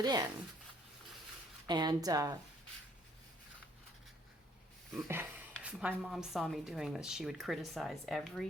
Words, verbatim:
it in. And uh, if my mom saw me doing this, she would criticize every